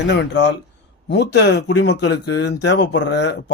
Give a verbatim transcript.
என்னவென்றால் மூத்த குடிமக்களுக்கு தேவைப்படுற